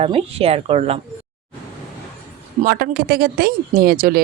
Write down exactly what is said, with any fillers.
আমি শেয়ার করলাম। মটন খেতে খেতেই নিয়ে চলে